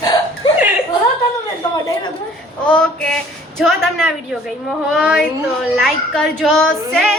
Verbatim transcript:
okay, જો તમને આ વિડીયો ગમ્યો હોય તો લાઈક કરજો, શેર